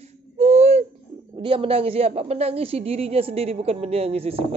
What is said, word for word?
Dia menangisi apa? Menangisi dirinya sendiri, bukan menangisi si